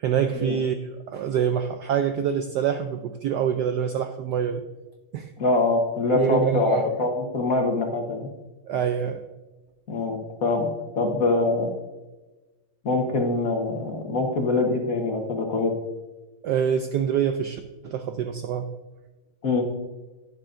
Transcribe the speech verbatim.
هناك في زي مح- حاجة كده للسلاحف بيبقوا كتير قوي كده، اللي هو سلاحف في المية ده. اه اه، اللي هي بيقولوا بتقعد بتقعد جامدة. بتقعد في المية بجناحاتها دي. أيوة. مم، فاهم. طب آه، ممكن آه، ممكن بلاد ايه تاني مثلا كويس؟ آه، اسكندرية في الشتاء خطيرة الصراحة. مم.